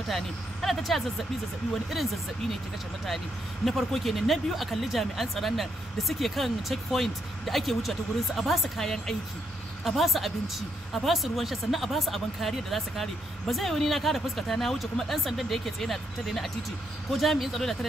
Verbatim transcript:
mutane. Ana ta cewa zazzabi zazzabi wani irin zazzabi ne ke kashe mutane. Na farko kenan, na biyu a kalli jami'an tsaron nan da suke kan checkpoint da ake wuce ta gurin su a ba su kayan aiki, a ba su abinci, a ba su ruwan sha, sannan a ba su abin kariya da za su kare. Ba zai yi wani na kare fuskata na wuce kuma dan sandan da yake tsaye na ta da ni a titi ko jami'in tsaro da